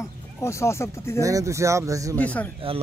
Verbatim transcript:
और सशक्त नहीं नहीं तुम आप दस जी सर।